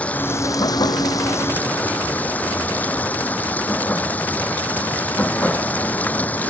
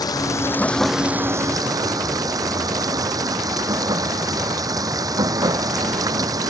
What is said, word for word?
(no speech)